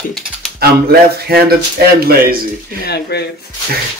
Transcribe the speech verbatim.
I'm left-handed and lazy. Yeah, great.